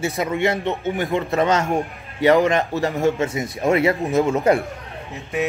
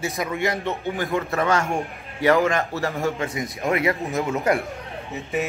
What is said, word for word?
desarrollando un mejor trabajo y ahora una mejor presencia. Ahora ya con un nuevo local. Este